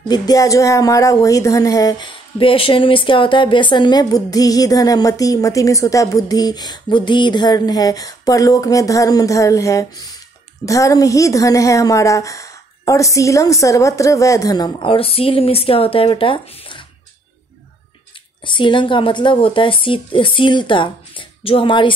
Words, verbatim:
विद्या जो है हमारा वही धन है। व्यसन मीन्स क्या होता है, व्यसन में बुद्धि ही धन है। मति, मति मीन्स होता है बुद्धि, बुद्धि धन है। परलोक में धर्म धन है, धर्म ही धन है हमारा। और शीलम सर्वत्र वै धनम, और शील मीन्स क्या होता है बेटा, शीलम का मतलब होता है शीलता, जो हमारी